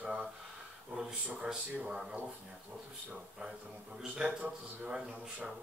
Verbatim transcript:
а вроде все красиво, а голов нет. Вот и все. Поэтому побеждает тот, кто забивает на шагу.